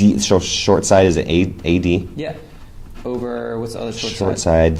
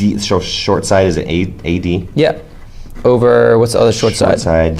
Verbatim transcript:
D, so short side is an A, AD? Yeah. Over, what's the other short, short side? Short side